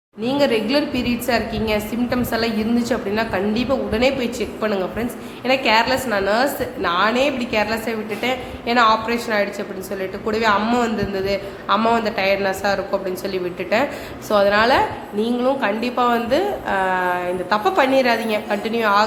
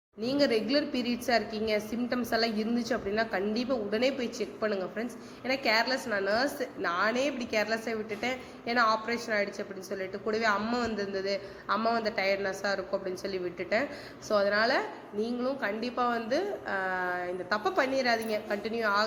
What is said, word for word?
நீங்கள் ரெகுலர் பீரியட்ஸாக இருக்கீங்க, சிம்டம்ஸ் எல்லாம் இருந்துச்சு அப்படின்னா கண்டிப்பாக உடனே போய் செக் பண்ணுங்கள் ஃப்ரெண்ட்ஸ். ஏன்னா கேர்லெஸ், நான் நர்ஸ், நானே இப்படி கேர்லெஸ்ஸாக விட்டுட்டேன். ஏன்னா ஆப்ரேஷன் ஆகிடுச்சு அப்படின்னு சொல்லிட்டு, கூடவே அம்மா வந்துருந்தது, அம்மா வந்து டயர்ட்னஸாக இருக்கும் அப்படின்னு சொல்லி விட்டுட்டேன். ஸோ அதனால் நீங்களும் கண்டிப்பாக வந்து இந்த தப்பை பண்ணிடாதீங்க. கண்டினியூ ஆக